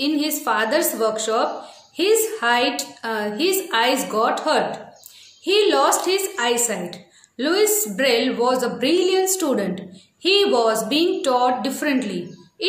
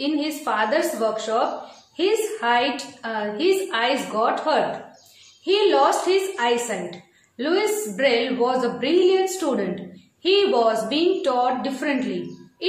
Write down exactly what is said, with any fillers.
in his father's workshop, his, height, uh, his eyes got hurt. He lost his eyesight. Louis Braille was a brilliant student. He was being taught differently.